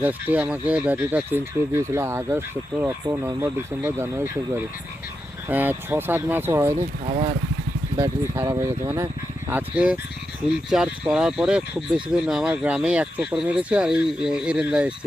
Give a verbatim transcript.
গ্যাসটি আমাকে ব্যাটারিটা চেঞ্জ করে দিয়েছিল August, September, October, November, December, জানুয়ারি, ফেব্রুয়ারি, ছ সাত মাসও হয়নি আমার ব্যাটারি খারাপ হয়ে গেছে। মানে আজকে ফুল চার্জ করার পরে খুব বেশি দিন আমার গ্রামেই এক চক্কর মেরেছি আর এই এরেন্দায় এসেছি।